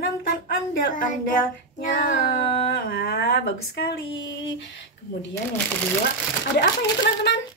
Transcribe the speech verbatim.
Nonton ondel-ondelnya. Wah, bagus sekali. Kemudian yang kedua, ada apa ya teman-teman?